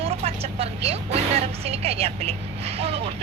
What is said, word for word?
പച്ചപ്പറങ്കയോ ഒരു തരം സിനി കരിയാപ്പിലേ